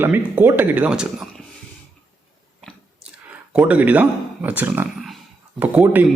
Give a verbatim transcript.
எல்லாமே கோட்டை கட்டி தான் வச்சுருந்தாங்க கோட்டை கட்டி தான் வச்சுருந்தாங்க அப்போ கோட்டை